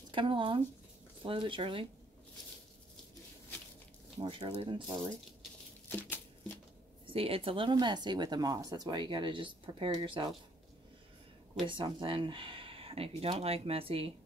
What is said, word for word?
It's coming along, slowly but surely. More surely than slowly. See, it's a little messy with the moss. That's why you got to just prepare yourself with something. And if you don't like messy,